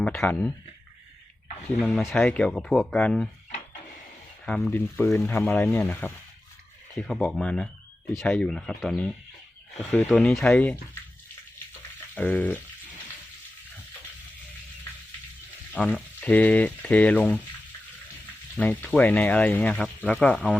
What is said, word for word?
กรรมฐานที่มันมาใช้เกี่ยวกับพวกการทำดินปืนทำอะไรเนี่ยนะครับที่เขาบอกมานะที่ใช้อยู่นะครับตอนนี้ก็คือตัวนี้ใช้เออเอาเทเทลงในถ้วยในอะไรอย่างเงี้ยครับแล้วก็เอา